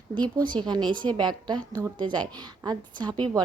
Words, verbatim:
দীপও সেখানে এসে ব্যাগটা ধরতে যায় আর ঝাঁপি বলে